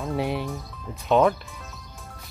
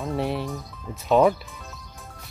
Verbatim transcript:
Morning. It's hot.